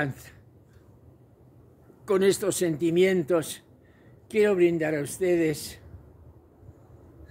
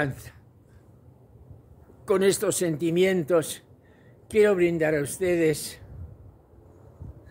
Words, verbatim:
Con estos sentimientos quiero brindar a ustedes